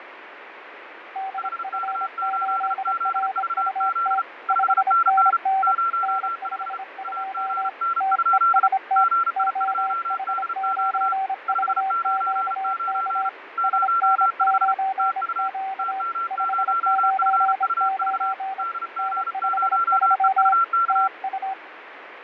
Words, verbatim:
(no speech)